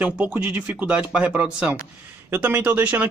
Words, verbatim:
tem um pouco de dificuldade para reprodução. Eu também estou deixando aqui